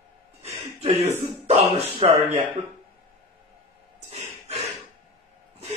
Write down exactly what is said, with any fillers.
这就是当了十二年了。